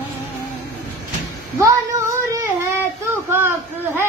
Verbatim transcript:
वो नूर है तू खाक है।